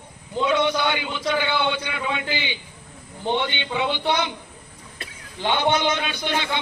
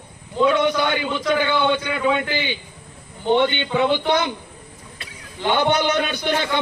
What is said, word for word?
మూడవసారి ముచ్చటగా వచ్చినటువంటి మోదీ ప్రభుత్వం లాభాల్లో నడుస్తున్న